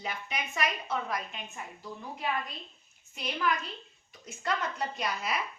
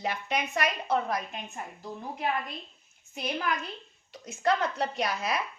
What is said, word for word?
Left hand side और right hand side दोनों क्या आ गई, सेम आ गई। तो इसका मतलब क्या है